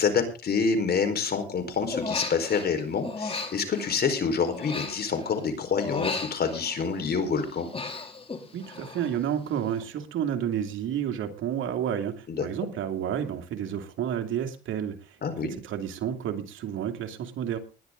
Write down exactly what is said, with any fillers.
s'adapter même sans comprendre ce qui se Oh! passait réellement. Oh! Est-ce que tu sais si aujourd'hui il existe encore des croyances ou Oh! traditions liées au volcan? Oui, tout à fait, hein, il y en a encore, hein, surtout en Indonésie, au Japon ou à Hawaï, hein. Par D'accord. exemple, à Hawaï, ben, on fait des offrandes à la déesse Pele. Ah En fait, ces oui. traditions cohabitent souvent avec la science moderne.